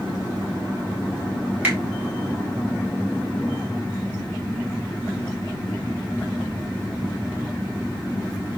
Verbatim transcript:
(no speech)